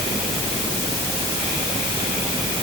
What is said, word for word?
(no speech)